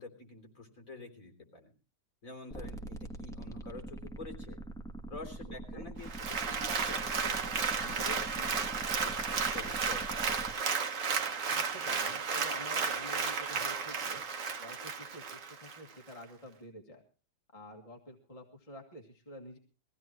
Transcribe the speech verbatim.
আপনি কিন্তু প্রশ্নটা রেখে দিতে পারেন। যেমন ধরেন, এটা কি অন্য কারো চোখে পড়েছে? রহস্যের ব্যাখ্যা না দিয়ে সেটার আগ্রহটা বেড়ে যায়। আর গল্পের খোলা প্রশ্ন রাখলে শিশুরা নিজে